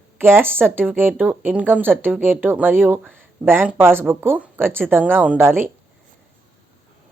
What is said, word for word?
Caste certificate, income certificate మరియు bank passbook ఖచ్చితంగా ఉండాలి.